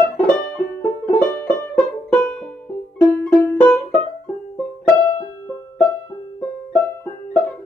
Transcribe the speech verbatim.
(no speech)